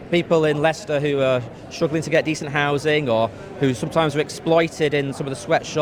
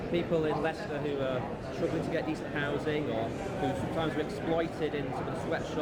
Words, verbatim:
People in Leicester who are struggling to get decent housing or who sometimes are exploited in some of the sweatshops